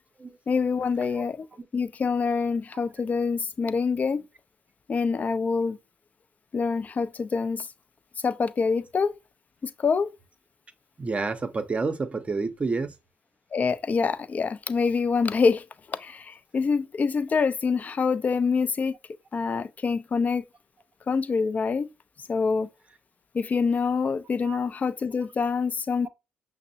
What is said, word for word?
Maybe one day uh, you can learn how to dance merengue, and I will learn how to dance zapateadito. It's called. Yeah, zapateado, zapateadito, yes. Uh, yeah, yeah. Maybe one day. Is it is interesting how the music uh, can connect countries, right? So if you know didn't know how to do dance, some